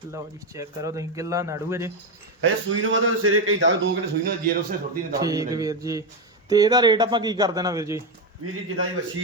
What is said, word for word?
ਲਓ ਜੀ ਚੈੱਕ ਕਰੋ ਤੁਸੀਂ ਕਿੱਲਾ ਨਾੜੂ ਜੇ ਹਜੇ ਸੂਈ ਨੂੰ ਬਾਅਦ ਸਿਰੇ ਕਈ ਦਾ ਦੋ ਘੰਟੇ ਸੂਈ ਨੂੰ ਜੇਰ ਉਸੇ ਛੁੱਟਦੀ ਨਹੀਂ ਦਾ ਠੀਕ ਵੀਰ ਜੀ ਤੇ ਇਹਦਾ ਰੇਟ ਆਪਾਂ ਕੀ ਕਰ ਦੇਣਾ ਵੀਰ ਜੀ ਵੀਰ ਜੀ ਜਿੱਦਾਂ ਦੀ ਵੱਛੀ